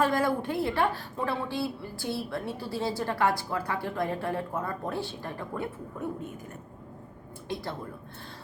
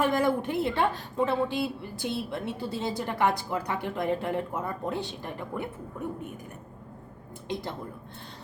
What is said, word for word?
সকালবেলা উঠেই এটা মোটামুটি যেই নিত্যদিনের যেটা কাজ কর থাকে টয়লেট টয়লেট করার পরে সেটা এটা করে ফু করে উড়িয়ে দিলেন। এইটা হলো।